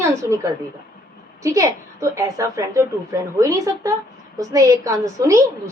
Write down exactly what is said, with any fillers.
अनसुनी कर देगा। ठीक है, तो ऐसा फ्रेंड तो ट्रू फ्रेंड हो ही नहीं सकता। उसने एक कान से सुनी,